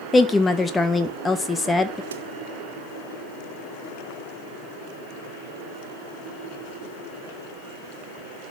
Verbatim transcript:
Thank you, Mother's darling, Elsie said.